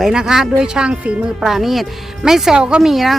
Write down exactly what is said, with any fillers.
นะคะด้วยช่างฝีมือปราณีตไม่แซวก็มีนะ